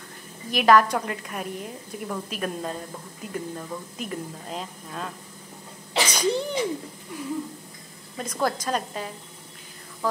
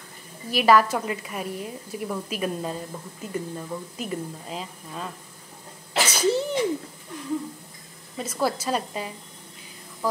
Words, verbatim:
ये dark chocolate खा रही है जो कि बहुत ही गंदा है, बहुत ही गंदा, बहुत ही गंदा है। हाँ बट इसको अच्छा लगता है।